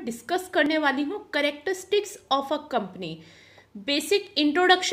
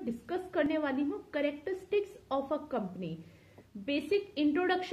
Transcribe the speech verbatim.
Discuss करने वाली हूँ characteristics of a company. Basic introduction